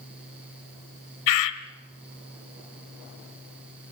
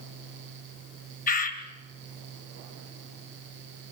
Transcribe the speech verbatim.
(no speech)